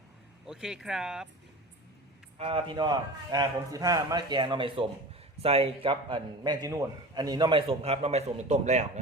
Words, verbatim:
โอเคครับอ่าพี่น้องอ่าผมสิผ้ามาแกงหน่อไม้ส้มใส่กับอันแมงจีนูนอันนี้หน่อไม้ส้มครับหน่อไม้ส้มนี่ต้มแล้ว